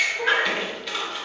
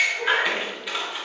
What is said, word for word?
(no speech)